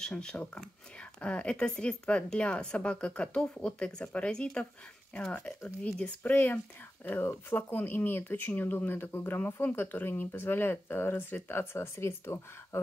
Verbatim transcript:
шиншиллка. Это средство для собак и котов от экзопаразитов в виде спрея. Флакон имеет очень удобный такой граммофон, который не позволяет разлетаться средству